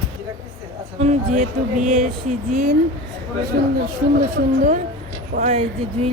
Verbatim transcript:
যেহেতু বিয়ের সিজন, সুন্দর সুন্দর সুন্দর যে